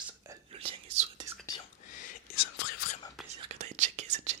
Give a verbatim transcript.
le lien est sous la description. Et ça me ferait vraiment plaisir que tu ailles checker cette chaîne